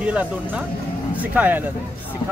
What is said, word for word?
ला दोडना सिखाया